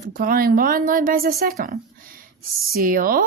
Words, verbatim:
correndo embora, nós perdemos a second. C O